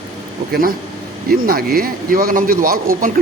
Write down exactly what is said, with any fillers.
ಓಕೆನಾ. ಇನ್ನಾಗಿ ಇವಾಗ ನಮ್ದು ಇದು ವಾಲ್ ಓಪನ್